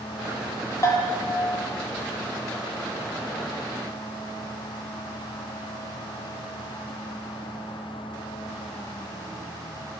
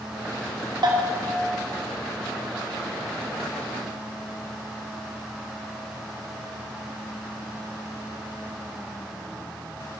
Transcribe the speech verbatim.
(no speech)